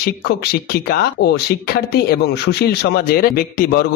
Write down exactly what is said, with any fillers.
শিক্ষক শিক্ষিকা ও শিক্ষার্থী এবং সুশীল সমাজের ব্যক্তিবর্গ